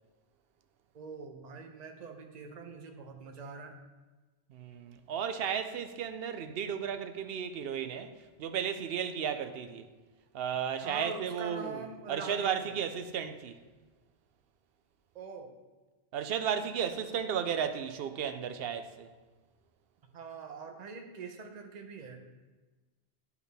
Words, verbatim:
ओ भाई, मैं तो अभी देख रहा हूँ, मुझे बहुत मजा आ रहा है। हम्म, और शायद से इसके अंदर रिद्धि डोगरा करके भी एक हीरोइन है जो पहले सीरियल किया करती थी। अ, हाँ, शायद से वो उसका नाम अरशद रानी। वारसी की असिस्टेंट थी। ओ। अरशद वारसी की असिस्टेंट वगैरह थी शो के अंदर शायद से। हाँ, और भाई एक केसर करके भी है।